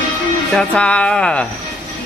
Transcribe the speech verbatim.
叉叉。